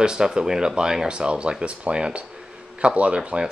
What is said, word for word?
Other stuff that we ended up buying ourselves, like this plant, a couple other plants